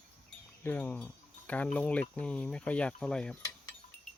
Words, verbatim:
เรื่องการลงเหล็กนี่ไม่ค่อยยากเท่าไหร่ครับ